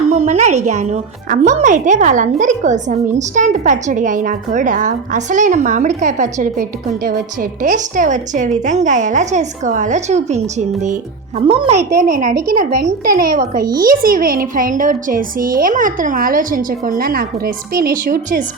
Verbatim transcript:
అమ్మమ్మని అడిగాను. అమ్మమ్మ అయితే వాళ్ళందరి కోసం ఇన్స్టంట్ పచ్చడి అయినా కూడా అసలైన మామిడికాయ పచ్చడి పెట్టుకుంటే వచ్చే టేస్టే వచ్చే విధంగా ఎలా చేసుకోవాలో చూపించింది. అమ్మమ్మ అయితే నేను అడిగిన వెంటనే ఒక ఈజీ వేని ఫైండ్ అవుట్ చేసి ఏమాత్రం ఆలోచించకుండా నాకు రెసిపీని షూట్ చేసి